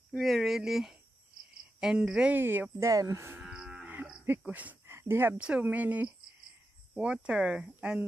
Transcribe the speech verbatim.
We really envy of them because they have so many water and